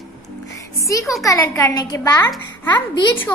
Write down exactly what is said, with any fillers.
सी को कलर करने के बाद हम बीच को